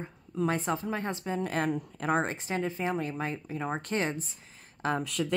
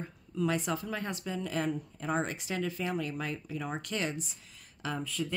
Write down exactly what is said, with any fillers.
myself and my husband and, and our extended family, my, you know, our kids, um, should they